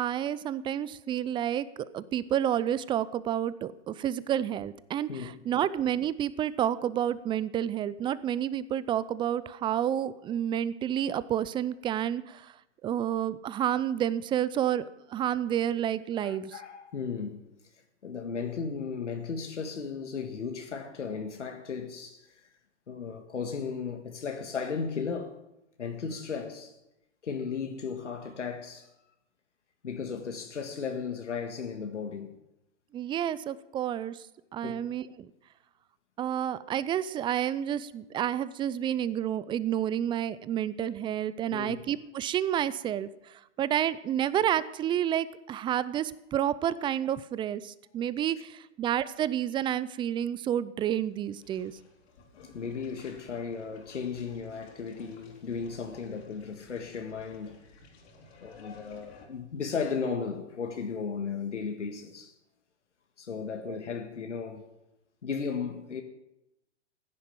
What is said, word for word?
I sometimes feel like uh, people always talk about uh, physical health, and Hmm. not many people talk about mental health. Not many people talk about how mentally a person can uh, harm themselves or harm their like lives. Hmm. The mental mental stress is a huge factor. In fact, it's uh, causing it's like a silent killer. Mental stress can lead to heart attacks because of the stress levels rising in the body. Yes, of course. I It, mean, uh, I guess I am just, I have just been igno- ignoring my mental health and I keep mm, pushing myself. But I never actually like have this proper kind of rest. Maybe that's the reason I'm feeling so drained these days. maybe you should try uh, changing your activity, doing something that will refresh your mind, and uh, beside the normal what you do on a daily basis. So that will help, you know, give you